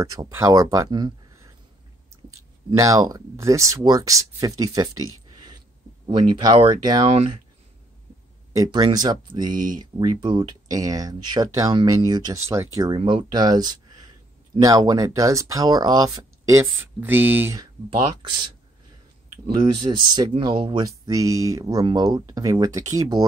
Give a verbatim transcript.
virtual power button. Now, this works fifty fifty. When you power it down, it brings up the reboot and shutdown menu just like your remote does. Now, when it does power off, if the box loses signal with the remote, I mean with the keyboard,